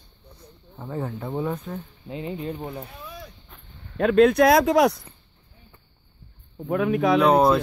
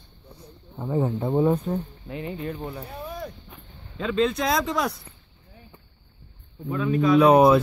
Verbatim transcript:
हमें घंटा बोला उसने। नहीं नहीं डेढ़ बोला यार। बेलचा है आपके पास? वो बर्फ निकाल लो।